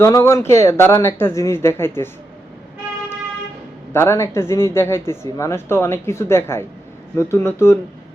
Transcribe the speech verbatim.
জনগণকে দাঁড়ান একটা জিনিস দেখাইতেছি দাঁড়ান একটা জিনিস দেখাইতেছি মানুষ তো অনেক কিছু দেখায়, নতুন নতুন